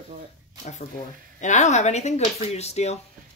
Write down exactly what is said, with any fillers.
Effervore. And I don't have anything good for you to steal.